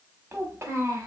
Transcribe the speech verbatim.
Super.